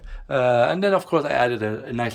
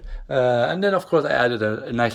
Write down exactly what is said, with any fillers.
Uh, and then of course I added a, a nice